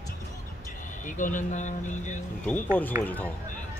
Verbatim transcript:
이거는 나는데 너무 빠르셔가지고 다.